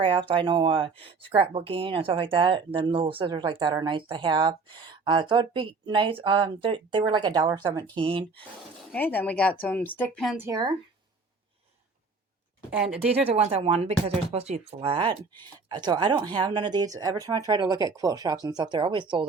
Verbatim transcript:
craft. I know uh, scrapbooking and stuff like that. Then little scissors like that are nice to have. Uh, so it'd be nice. Um, they, they were like a dollar seventeen. Okay, then we got some stick pins here. And these are the ones I wanted because they're supposed to be flat. So I don't have none of these. Every time I try to look at quilt shops and stuff, they're always sold